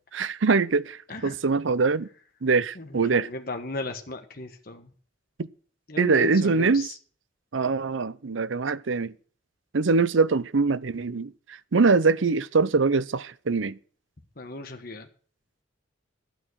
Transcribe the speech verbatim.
حاجة كده، نص ملح ودهب داخل وداخل. بجد عندنا الاسماء كريسي طبعا. ايه ده انسو النمس؟ اه ده كان واحد تاني. انسو النمس ده بتاع محمد هنيدي. منى زكي اختارت الراجل الصح في فيلم ايه؟ مجنون شفيقة.